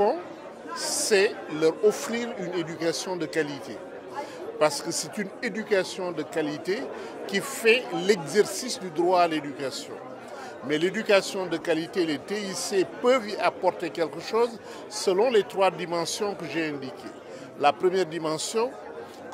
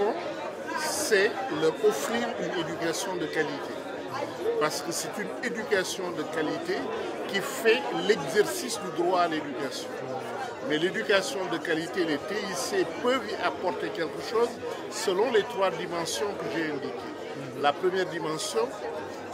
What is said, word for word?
C'est leur offrir une éducation de qualité. Parce que c'est une éducation de qualité qui fait l'exercice du droit à l'éducation. Mais l'éducation de qualité, les T I C peuvent y apporter quelque chose selon les trois dimensions que j'ai indiquées. La première dimension,